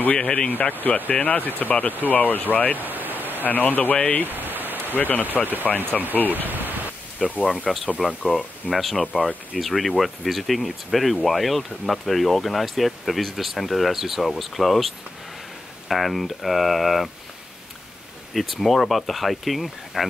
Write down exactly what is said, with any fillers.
We are heading back to Atenas. It's about a two hours ride, and on the way we're going to try to find some food. The Juan Castro Blanco National Park is really worth visiting. It's very wild, not very organized yet. The visitor center, as you saw, was closed, and uh, it's more about the hiking and